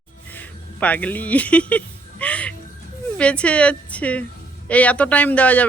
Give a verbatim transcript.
পাগলি বেঁচে যাচ্ছে। এই এত টাইম দেওয়া যাবে